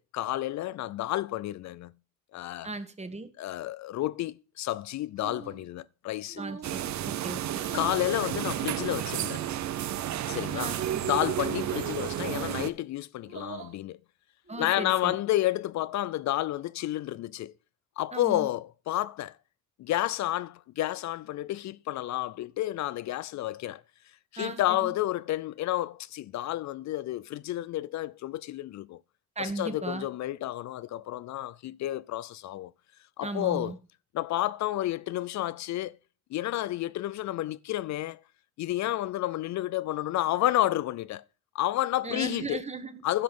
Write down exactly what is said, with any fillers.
காலையில நான் தால் பண்ணியிருந்தேங்க. ஆ ஆ, சரி. அ ரோட்டி, சப்ஜி, தால் பண்ணியிருந்தேன். ரைஸ். ஆ, சரி. Okay, okay. காலையில வந்து நான் ஃப்ரிட்ஜ்ல வச்சிருந்தேன். சரிங்களா? தால் பண்ணி ஃப்ரிட்ஜ்ல வச்சுட்டேன். ஏன்னா நைட்க்கு யூஸ் பண்ணிக்கலாம் அப்படின்னு. ஓ! நான் சரி, நான் சரி. வந்து எடுத்து பார்த்தா, அந்த தால் வந்து சில்லுன்னு இருந்துச்சு. அப்போ ஆஹா. பார்த்தேன். கேஸ் ஆன் கேஸ் ஆன் பண்ணிட்டு ஹீட் பண்ணலாம் அப்படின்ட்டு நான் அந்த கேஸ்ல வைக்கிறேன். ஆ, ஹீட் சரி. ஆவுது ஒரு டென் ஏன்னா சி தால் வந்து அது ஃப்ரிட்ஜ்ல இருந்து எடுத்தா ரொம்ப சில்லுன்னு இருக்கும். ஃபர்ஸ்ட் அது கண்டிப்பா. கொஞ்சம் மெல்ட் ஆகணும். அதுக்கப்புறம் தான் ஹீட்டே ப்ராசஸ் ஆகும். அப்போ ஆமாமா. நான் பார்த்தேன் ஒரு எட்டு நிமிஷம் ஆச்சு. என்னடா இது எட்டு நிமிஷம் நம்ம நிக்கிறோமே! இது ஏன் வந்து நம்ம நின்னுகிட்டே பண்ணணும்னு அவன் ஆர்டர் பண்ணிட்டேன். அவன்னா ப்ரீ ஹீட். அது